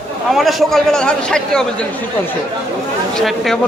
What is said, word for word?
আমাদের সকালবেলা ধান ষাট টাকা বলছেন শতাংশ। ষাট টাকা